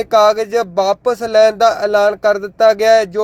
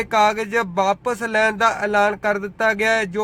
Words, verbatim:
ਕਾਗਜ਼ ਵਾਪਸ ਲੈਣ ਦਾ ਐਲਾਨ ਕਰ ਦਿੱਤਾ ਗਿਆ ਹੈ। ਜੋ